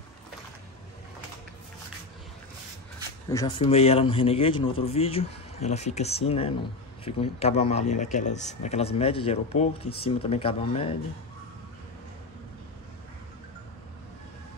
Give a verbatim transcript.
Eu já filmei ela no Renegade, no outro vídeo. Ela fica assim, né? Não, fica, cabe uma malinha daquelas, daquelas médias de aeroporto. Em cima também cabe uma média.